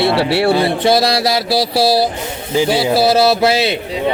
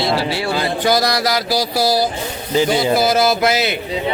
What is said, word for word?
चौदह हजार दो सौ दो सौ रुपए।